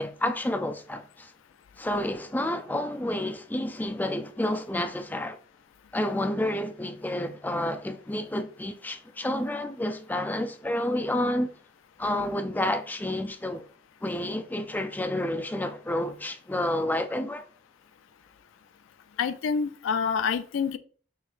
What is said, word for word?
actionable steps. So it's not always easy, but it feels necessary. I wonder if we could, uh, if we could teach children this balance early on, uh, would that change the way future generation approach the life and work? I think uh, I think